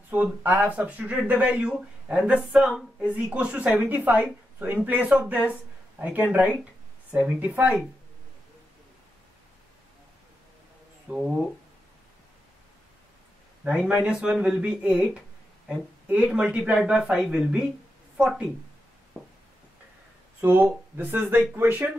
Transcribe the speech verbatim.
So I have substituted the value and the sum is equals to seventy-five. So in place of this, I can write seventy-five. So nine minus one will be eight and eight multiplied by five will be forty. So this is the equation.